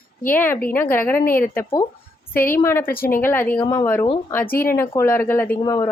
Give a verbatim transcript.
ஏன் அப்படின்னா கிரகண நேரத்தப்போ செரிமான பிரச்சனைகள் அதிகமாக வரும், அஜீரண கோளாறுகள் அதிகமாக வரும்.